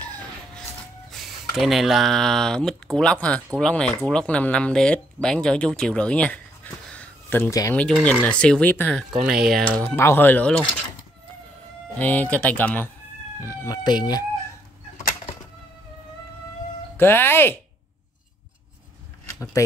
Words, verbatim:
Cây này là mít cu lóc ha, cu lóc này cu lóc năm năm D X bán cho chú triệu rưỡi nha. Tình trạng mấy chú nhìn là siêu vip ha, con này bao hơi lửa luôn. Ê, cái tay cầm không? Mặt tiền nha. Ok. Mặt tiền.